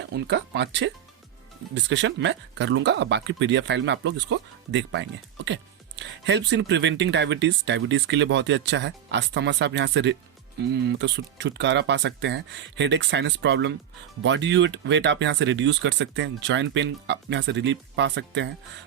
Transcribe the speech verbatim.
उनका पाँच छः डिस्कशन मैं कर लूँगा और बाकी पीडीएफ फाइल में आप लोग इसको देख पाएंगे। Okay, helps in preventing diabetes, diabetes के लिए बहुत ही अच्छा है। अस्थमा से आप यहाँ से मतलब तो छुटकारा पा सकते हैं। Headache, sinus problem, body weight wait आप यहाँ से रिड्यूस कर सकते हैं। जॉइंट पेन आप यहाँ से रिलीफ पा सकते हैं।